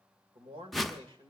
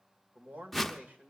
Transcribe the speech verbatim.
For more information,